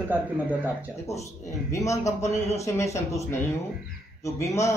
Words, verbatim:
प्रकार की मदद आप चाहते हैं? देखो, बीमा कंपनियों से मैं संतुष्ट नहीं हूँ। जो बीमा